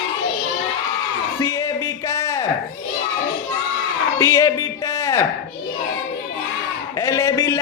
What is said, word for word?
C A B cap, T A B tap, L A B